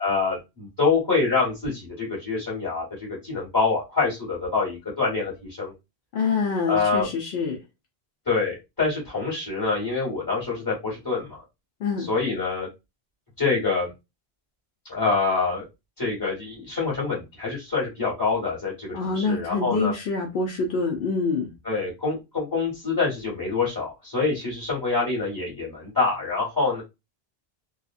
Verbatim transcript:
呃，都会让自己的这个职业生涯的这个技能包啊，快速地得到一个锻炼和提升。啊，确呃实是。对，但是同时呢，因为我当时候是在波士顿嘛，嗯。所以呢，这个呃，这个一生活成本还是算是比较高的，在这个城哦，那市。然肯后呢定是啊，波士顿，嗯。对，工工工资但是就没多少，所以其实生活压力呢也也蛮大。然后呢